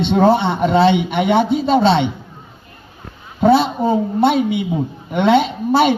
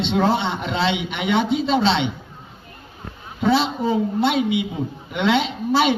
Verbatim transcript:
สุเราะห์อะไรอายะที่เท่าไหร่พระองค์ไม่มีบุตรและไม่